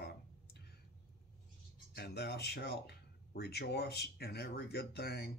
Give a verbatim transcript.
And thou shalt rejoice in every good thing,